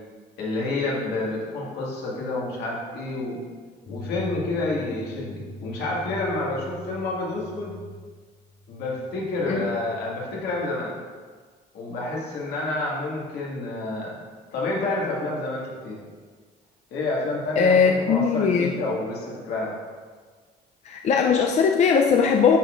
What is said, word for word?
اللي هي ب بتكون قصة كده ومش عارف إيه و وفيلم كده يشدِّك، ومش عارف ليه لمّا باشوف فيلم أبيض وأسود بافتكر إمم. بافتكر أيام زمان، وباحس إن أنا ممكن طَب أنتِ يعني في أفلام زمان شُفتيها، إيه أفلام تانية ممكن آآ تكون أثّرت في فيك أو لسه فاكراها؟ لأ مش أثّرت فيّا بس باحبهم